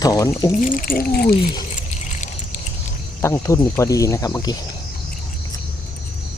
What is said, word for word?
ถอนโอ้ยตั้งทุนพอดีนะครับเมื่อกี้